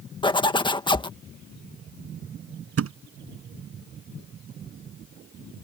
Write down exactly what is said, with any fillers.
(no speech)